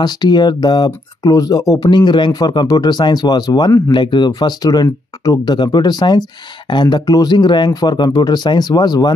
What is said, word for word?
Last year the close uh, opening rank for computer science was one, like the first student took the computer science, and the closing rank for computer science was one.